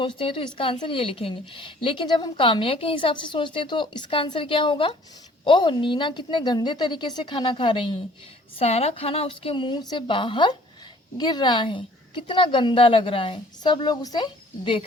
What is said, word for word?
सोचते हैं तो इसका आंसर ये लिखेंगे। लेकिन जब हम काम्या के हिसाब से सोचते हैं तो इसका आंसर क्या होगा, ओह नीना कितने गंदे तरीके से खाना खा रही है, सारा खाना उसके मुंह से बाहर गिर रहा है, कितना गंदा लग रहा है, सब लोग उसे देख